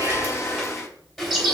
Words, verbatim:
(no speech)